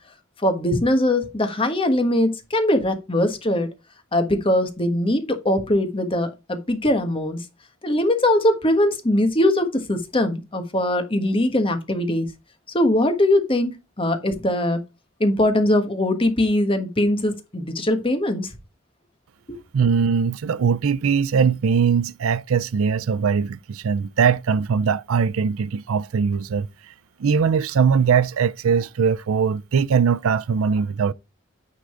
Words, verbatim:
For businesses, the higher limits can be requested uh, because they need to operate with a, a bigger amounts. The limits also prevents misuse of the system uh, for illegal activities. So, what do you think uh, is the importance of O T Ps and pins in digital payments? Mm, so the O T Ps and PINs act as layers of verification that confirm the identity of the user. Even if someone gets access to a phone, they cannot transfer money without